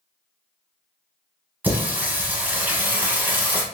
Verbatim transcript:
(no speech)